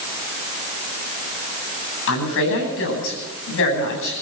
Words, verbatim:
I'm afraid I don't very much.